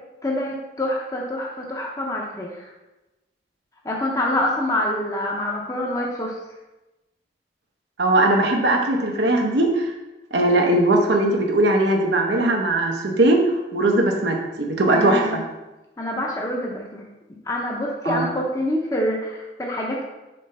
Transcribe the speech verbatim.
طلعت تحفة تحفة تحفة مع الفراخ. أنا كنت عاملاها أصلا مع ال- مع المكرونة الوايت صوص. اه انا بحب اكله الفراخ دي. آه لا الوصفه اللي انت بتقولي عليها دي بعملها مع سوتيه ورز بسمتي بتبقى تحفه. أنا بعشق الرز البسمتي. أنا بصي أنا اه حطني في ال- في الحاجات